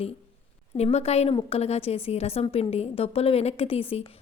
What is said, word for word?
నిమ్మకాయను ముక్కలుగా చేసి రసం పిండి దొప్పలు వెనక్కి తీసి